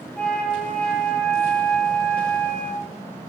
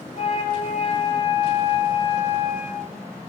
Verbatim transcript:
(no speech)